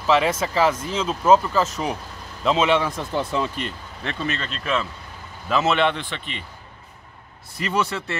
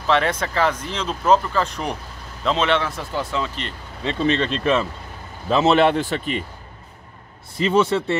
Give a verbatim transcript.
Parece a casinha do próprio cachorro. Dá uma olhada nessa situação aqui. Vem comigo aqui, câmera. Dá uma olhada nisso aqui. Se você tem